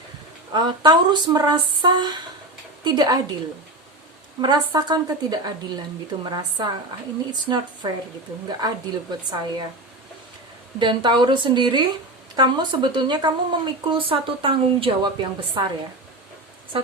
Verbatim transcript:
uh, Taurus merasa tidak adil, merasakan ketidakadilan gitu, merasa ah, ini it's not fair gitu, nggak adil buat saya. Dan Taurus sendiri, kamu sebetulnya kamu memikul satu tanggung jawab yang besar ya, satu